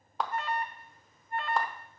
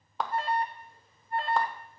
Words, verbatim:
(no speech)